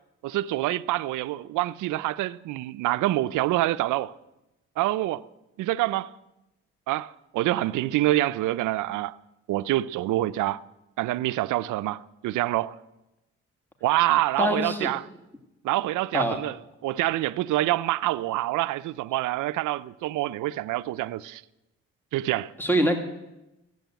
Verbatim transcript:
我是走到一半我也忘记了他在嗯哪个某条路他就找到我，然后问我你在干嘛啊？我就很平静的样子就跟他讲啊，我就走路回家，刚才 miss 小轿车嘛，就这样咯。哇，然后回到家，然后回到家真的、呃、我家人也不知道要骂我好了还是什么了，看到周末你会想到要做这样的事，就这样。所以那